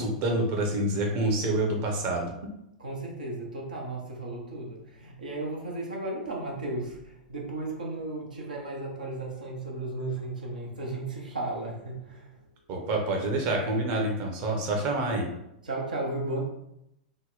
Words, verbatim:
consultando, por assim dizer, com o seu eu do passado. Com certeza, total. Nossa, você falou tudo. E aí eu vou fazer isso agora então, Matheus. Depois, quando eu tiver mais atualizações sobre os meus sentimentos, a gente se fala. Opa, pode deixar, combinado então. Só, só chamar aí. Tchau, tchau, viu? Boa